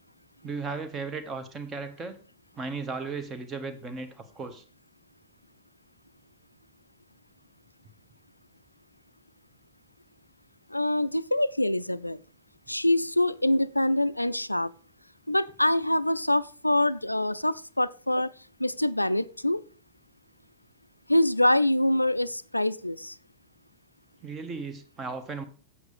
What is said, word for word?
Do you have a favorite Austen character? Mine is always Elizabeth Bennet, of course. Uh, definitely Elizabeth. She's so independent and sharp. But I have a soft for uh, soft spot for mister Bennet too. His dry humor is priceless. Really is. I often